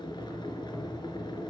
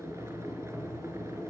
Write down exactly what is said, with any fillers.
(no speech)